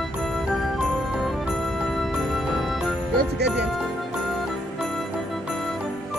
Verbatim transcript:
Let's get it.